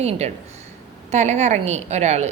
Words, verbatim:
Painted. തല കറങ്ങി ഒരാൾ,